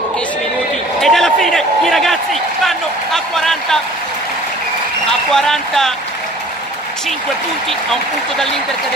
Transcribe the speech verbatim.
dieci minuti ed è la fine, i ragazzi vanno a quaranta, a quarantacinque punti, a un punto dall'Inter che